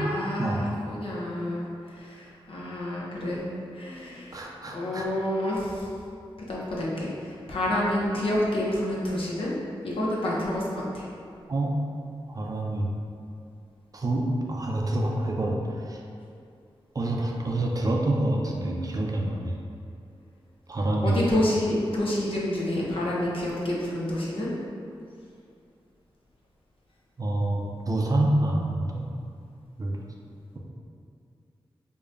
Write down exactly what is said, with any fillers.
그냥 아 그래 어 그다음부터 이렇게 바람이 귀엽게 부는 도시는 이거는 많이 들어봤을 것 같아. 어? 바람이 부, 아, 나 들어봤다. 이거 어디서, 봤- 어디서 들었던 것 같은데 기억이 안 나네. 바람이, 어디 도시 도시 이름 중에 바람이 귀엽게 부는 도시는 어, 부산? 아, 아닌가? 몰라.